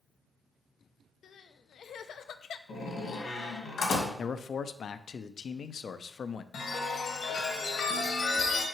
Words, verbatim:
They were forced back to the teeming source from what?